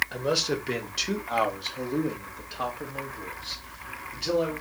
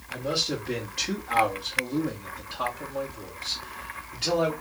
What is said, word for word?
I must have been two hours hallooing at the top of my voice, until I